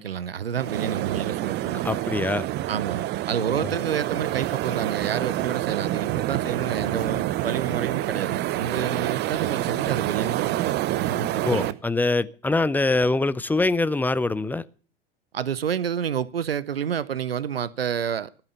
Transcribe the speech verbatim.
இல்லங்க. அதுதான் பிரியாணி உண்மையிலே சொல்லப்போனா. அப்படியா? ஆமா. அது ஒரு ஒருத்தருக்கு ஏத்த மாரி கைப்பக்குவம் தாங்க. யாரும் எப்படி வேணா செய்யலாம். அது இப்படித்தான் செய்யணும்னு எந்த ஒரு வழிமுறையுமே கிடையாது. அது செஞ்சு அது பிரியாணி ஓ! அந்த ஆனா அந்த உங்களுக்கு சுவைங்கிறது மாறுபடும்ல? அது சுவைங்கிறது நீங்க உப்பு சேர்க்கிறதுலயுமே அப்ப நீங்க வந்து மத்த